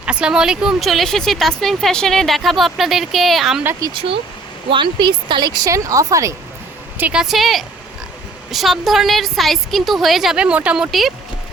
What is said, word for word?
আসসালামু আলাইকুম, চলে এসেছি তাসনিম ফ্যাশনে। দেখাবো আপনাদেরকে আমরা কিছু ওয়ান পিস কালেকশন অফারে, ঠিক আছে। সব ধরনের সাইজ কিন্তু হয়ে যাবে মোটামুটি।